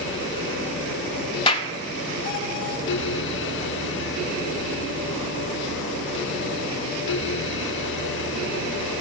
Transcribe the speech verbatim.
(no speech)